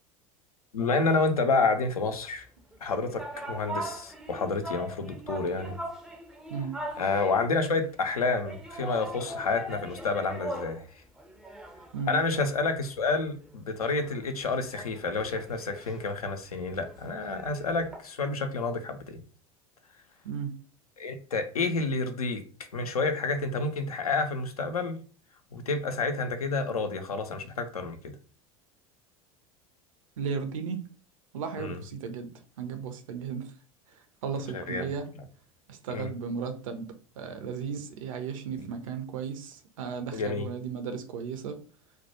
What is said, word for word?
بما ان انا وانت بقى قاعدين في مصر، حضرتك مهندس وحضرتي المفروض دكتور يعني. مم. آه وعندنا شوية احلام فيما يخص حياتنا في المستقبل عاملة ازاي. انا مم. مش هسألك السؤال بطريقة الاتش ار السخيفة اللي هو شايف نفسك فين كمان خمس سنين، لا انا هسألك السؤال بشكل ناضج حبتين. مم. انت ايه اللي يرضيك من شوية حاجات انت ممكن تحققها في المستقبل، وتبقى ساعتها انت كده راضي خلاص، انا مش محتاج اكتر من كده. اللي يرضيني والله حاجات امم بسيطة جدا، حاجات بسيطة جدا. أخلص شغال. الكلية، أشتغل امم بمرتب آه، لذيذ يعيشني في مكان كويس، أدخل جميل. ولادي مدارس كويسة.